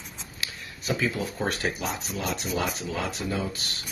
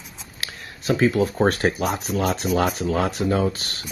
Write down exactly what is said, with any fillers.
Some people, of course, take lots and lots and lots and lots of notes.